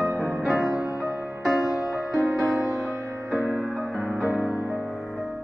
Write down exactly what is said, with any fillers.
(no speech)